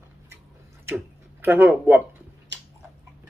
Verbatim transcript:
ใส่หัวบวบ